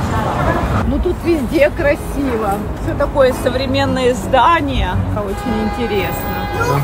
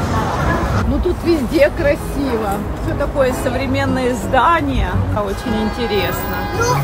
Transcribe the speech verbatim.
Ну тут везде красиво. Все такое современное здание. Очень интересно.